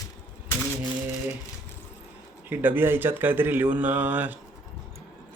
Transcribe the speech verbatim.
आणि हे ही डबी आहे, याच्यात काहीतरी लिहून